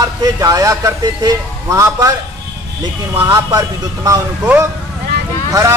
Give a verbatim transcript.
थे, जाया करते थे वहां पर, लेकिन वहां पर विद्युत माँ उनको